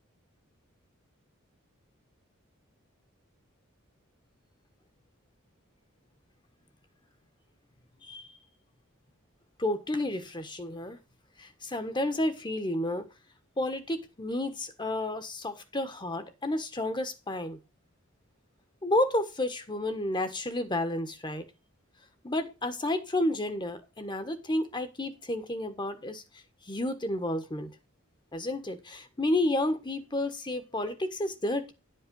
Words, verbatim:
Totally refreshing, huh? Sometimes I feel, you know, politics needs a softer heart and a stronger spine, both of which women naturally balance, right? But aside from gender, another thing I keep thinking about is youth involvement, isn't it? Many young people say politics is dirty,